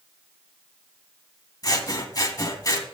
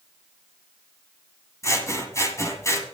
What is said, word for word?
(no speech)